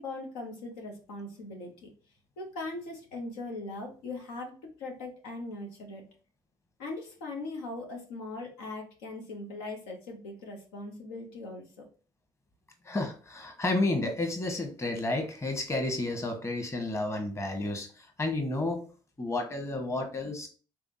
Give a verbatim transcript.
bond comes with responsibility. You can't just enjoy love, you have to protect and nurture it. And it's funny how a small act can symbolize such a big responsibility, also. I mean, it's just a trade like it carries years of tradition, love, and values. And you know what else? What else?